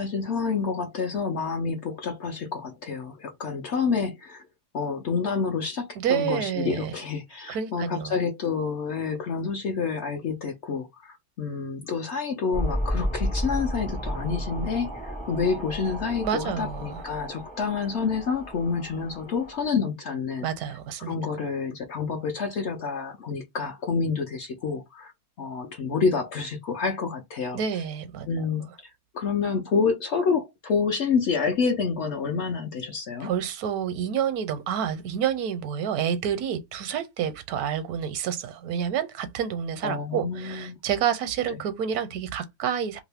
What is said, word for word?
하신 상황인 것 같아서 마음이 복잡하실 것 같아요. 약간 처음에 어 농담으로 시작했던 것이 네. 이렇게 어 그러니깐요. 갑자기 또 예 그런 소식을 알게 되고 음 또 사이도 막 그렇게 친한 사이도 또 아니신데 매일 보시는 사이고 하다 맞아요. 보니까 적당한 선에서 도움을 주면서도 선을 넘지 않는 맞아요. 그런 맞습니다. 거를 이제 방법을 찾으려다 보니까 고민도 되시고 어 좀 머리도 아프시고 할 것 같아요. 네. 맞아요. 음 그러면 보 서로 보신 지 알게 된 거는 얼마나 되셨어요? 벌써 이 년이 넘 아 이 년이 뭐예요? 애들이 두 살 때부터 알고는 있었어요. 왜냐면 같은 동네에 어. 살았고 제가 사실은 네. 그분이랑 되게 가까이 사